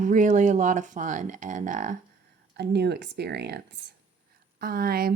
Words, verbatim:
really a lot of fun and uh, a new experience. I